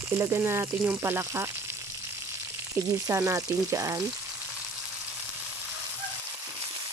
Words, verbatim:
Ilagay na natin yung palaka. Igisa natin dyan.